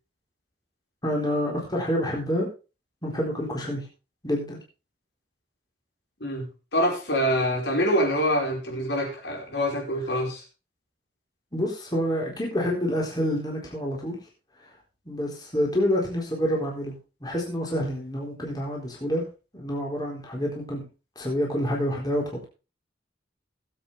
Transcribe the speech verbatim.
أنا أكتر حاجة باحبها أنا باحب آكل كشري جدًا. إمم، تعرف تعمله والّا هو أنت بالنسبة لك آآ اللي هو تاكل وخلاص؟ بُص، هو أنا أكيد باحب الأسهل إن أنا آكله على طول، بس طول الوقت نِفْسي أجرّب أعمله، باحس إن هو سهل يعني إن هو ممكن يتعمل بسهولة، إن هو عبارة عن حاجات ممكن تسويها كل حاجة لوحدها وتحط